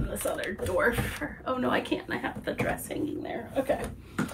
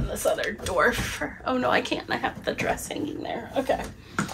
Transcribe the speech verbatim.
this other dwarf. Oh no, I can't. I have the dress hanging there. Okay.